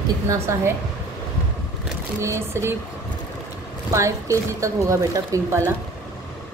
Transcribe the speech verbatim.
कितना सा है, ये सिर्फ फाइव के जी तक होगा बेटा पिंक वाला।